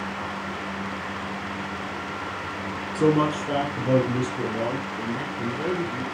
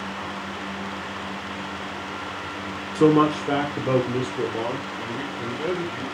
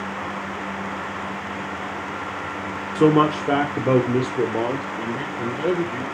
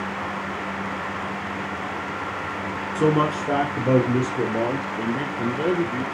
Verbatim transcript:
So much fact about Mister Monk.